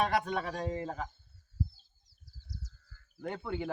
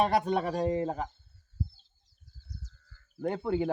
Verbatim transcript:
लगा लगा लय पोरगी